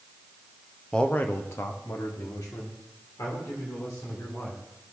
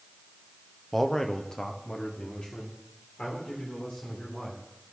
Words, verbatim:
"All right, old top," muttered the Englishman, "I will give you the lesson of your life.